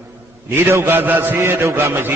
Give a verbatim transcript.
Ni đâu cả ra xế đâu cả mà